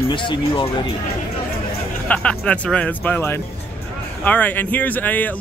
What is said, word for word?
Missing you already. That's right, that's my line. All right, and here's a